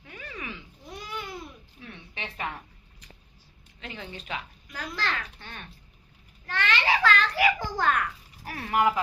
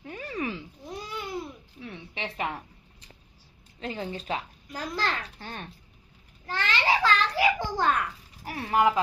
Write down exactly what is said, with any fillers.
ಹ್ಞೂ ಟೇಸ್ಟಾ എനിക്ക് ഭയങ്കര ഇഷ്ടമാണ്. ಹ್ಞೂ ಮಾಡಪ್ಪ.